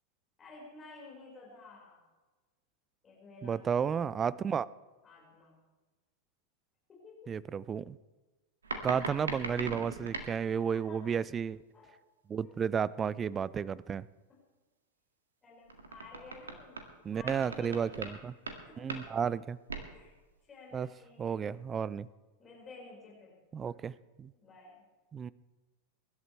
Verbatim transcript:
यार इतना इजी तो था। इसमें लगा बताओ ना, दिया। आत्मा। आत्मा। हे प्रभु, कहा था ना बंगाली बाबा से सीख के आए, वो वो भी ऐसी भूत प्रेत आत्मा की बातें करते हैं। चलो हार गए ना तुम। मैं आखिरी बार खेला था। हम्म, हार गया। चलो बस ठीक हो है। गया और नहीं। मिलते हैं नीचे फिर। ओके। बाय।